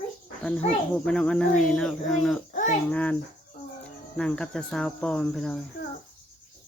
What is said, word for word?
ตอนหกหูเป็นน้องอเนยเนาะพี่น้องเนาะแต่งงานนั่งกับเจ้าสาวปลอมพี่น้อง